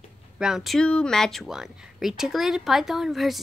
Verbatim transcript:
Round two, match one. Reticulated python versus